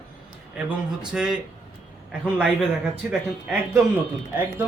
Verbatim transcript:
এবং হচ্ছে এখন লাইভে দেখাচ্ছি, দেখেন একদম নতুন, একদম